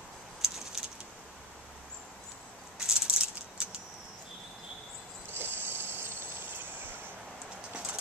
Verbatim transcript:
(no speech)